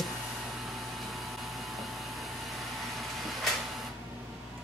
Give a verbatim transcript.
(no speech)